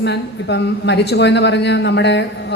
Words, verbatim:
ഇപ്പം മരിച്ചുപോയെന്ന് പറഞ്ഞ് നമ്മുടെ